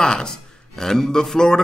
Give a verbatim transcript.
and the Florida